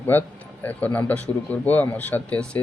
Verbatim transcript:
But এখন আমরা শুরু করব। আমার সাথে আছে